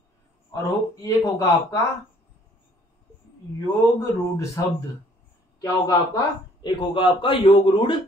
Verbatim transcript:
और हो, एक होगा आपका योग रूढ़ शब्द। क्या होगा आपका? एक होगा आपका योग रूढ़